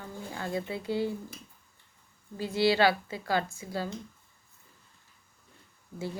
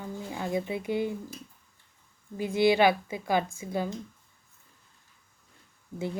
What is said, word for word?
আমি আগে থেকেই ভিজিয়ে রাখতে কাটছিলাম। দেখি